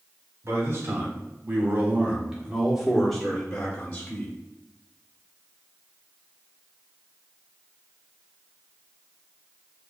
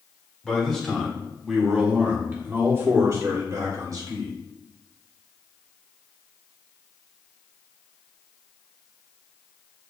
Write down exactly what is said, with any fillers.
By this time, we were alarmed, and all four started back on ski.